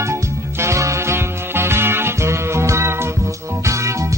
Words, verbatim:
(no speech)